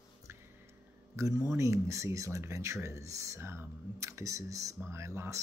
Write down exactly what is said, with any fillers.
Good morning, seasonal adventurers. Um, this is my last